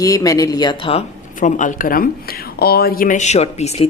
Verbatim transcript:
ये मैंने लिया था फ्रॉम अलकरम और ये मैंने शर्ट पीस ली